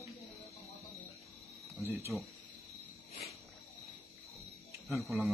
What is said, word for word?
아시겠죠? 그래서 곤란한